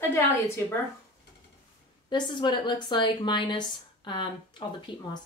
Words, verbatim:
a dahlia tuber. This is what it looks like minus um, all the peat moss